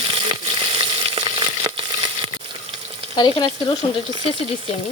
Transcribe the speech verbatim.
আর এখানে আজকে রসুনটা একটু ছেঁচে দিচ্ছি আমি।